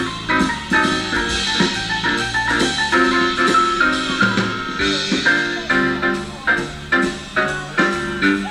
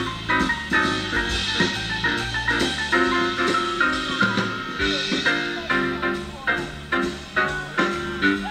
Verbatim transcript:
(no speech)